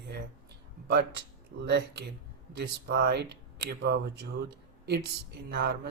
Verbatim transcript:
है, but लेकिन despite के बावजूद its enormous